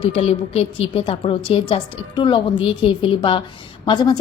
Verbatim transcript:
দুইটা লেবুকে চিপে তারপর হচ্ছে জাস্ট একটু লবণ দিয়ে খেয়ে ফেলি বা মাঝে মাঝে